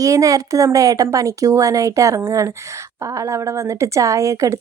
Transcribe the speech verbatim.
ഈ നേരത്ത് നമ്മുടെ ഏട്ടൻ പണിക്ക് പോകാനായിട്ട് ഇറങ്ങുകയാണ്. അപ്പോൾ ആളവിടെ വന്നിട്ട് ചായയൊക്കെ എടുത്ത്